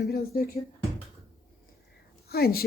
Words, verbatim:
Biraz döküp aynı şey.